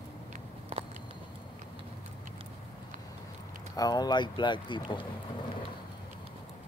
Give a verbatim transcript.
I don't like black people.